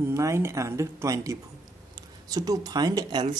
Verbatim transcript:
nine and twenty-four. So to find L